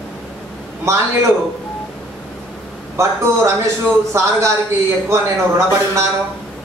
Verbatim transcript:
మాన్యులు Bhattu Ramesh sir గారికి ఎక్కువ నేను రుణపడి ఉన్నాను.